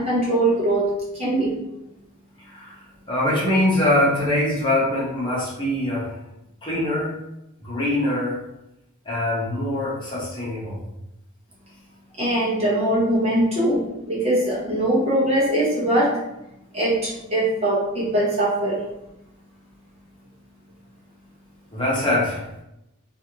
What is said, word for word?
uncontrolled growth can be. Uh, which means uh, today's development must be uh, cleaner, greener, and more sustainable. And more movement too, because no progress is worth it if uh, people suffer. Well said.